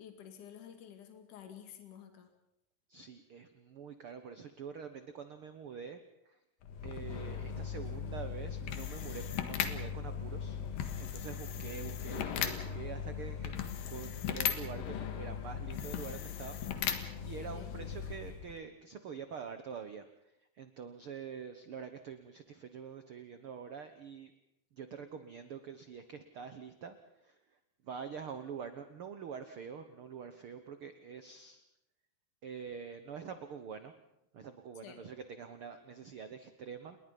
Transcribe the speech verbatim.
el precio de los alquileres son carísimos acá. Sí, es muy caro. Por eso yo realmente cuando me mudé, eh, esta segunda vez no me mudé, no me mudé con apuros. Entonces busqué, busqué, busqué hasta que encontré un lugar que era más lindo del lugar donde estaba. Y era un precio que, que- que se podía pagar todavía. Entonces, la verdad que estoy muy satisfecho con lo que estoy viviendo ahora y yo te recomiendo que si es que estás lista, vayas a un lugar, no, no un lugar feo, no un lugar feo porque es, eh, no es tampoco bueno, no es tampoco bueno, a no Sí. ser que tengas una necesidad extrema,